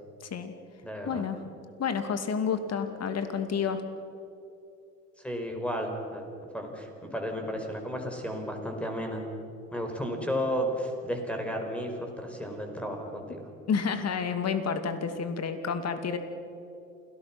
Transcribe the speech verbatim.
Sí. de verdad. Bueno, bueno, José, un gusto hablar contigo. Sí, igual. eh, fue- me pare- me pareció una conversación bastante amena. Me gustó mucho descargar mi frustración del trabajo contigo. Es muy importante siempre compartir